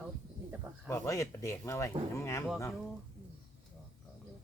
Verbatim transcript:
เขามีแต่ปลาขาวบอกว่าเห็ดปลาเด็กมาไว้งามๆเนาะ